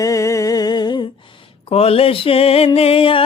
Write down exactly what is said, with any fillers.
কলেশে নেয়া